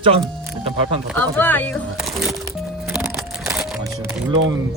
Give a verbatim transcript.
짠! 일단 발판 다 아 뭐야 이거. 아 진짜 놀라운